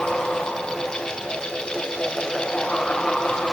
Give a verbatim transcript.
(no speech)